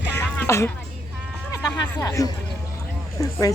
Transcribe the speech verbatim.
ตาหักค่ะ